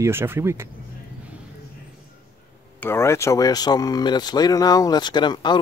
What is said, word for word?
videos every week. Alright, so we're some minutes later now. Let's get them out.